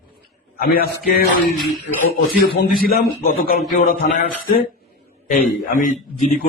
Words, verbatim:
আমি আজকে ওই ওসিরে ফোন দিছিলাম, গতকালকে ওরা থানায় আসছে, এই আমি জিডি